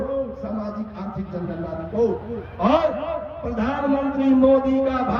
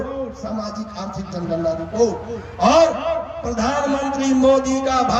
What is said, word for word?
सामाजिक आर्थिक जनगणना रिपोर्ट और प्रधानमंत्री मोदी का